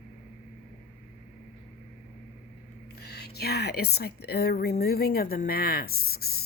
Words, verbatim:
Yeah, it's like the removing of the masks.